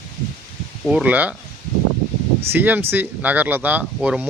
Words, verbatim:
ஊரில் சிஎம்சி நகரில் தான் ஒரு